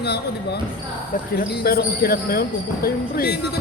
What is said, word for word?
nga ako, di ba? Pero kung chinat mo yun, pupunta yung pre.